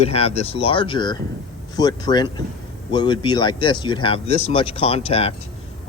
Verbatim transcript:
would have this larger footprint, what would be like this. You'd have this much contact